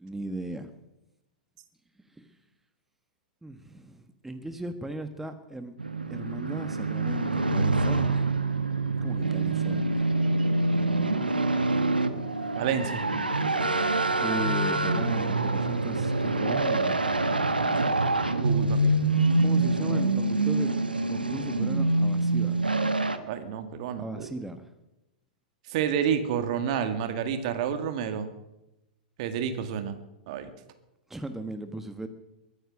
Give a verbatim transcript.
Ni idea. ¿En qué ciudad española está Hermandad Sacramento, California? ¿Cómo que California? Valencia. ¿Cómo se llama el conductor del concurso peruano Abasirar? Ay, no, peruano. Abasirar. Federico, Ronald, Margarita, Raúl Romero. Federico suena. Ay. Yo también le puse Federico.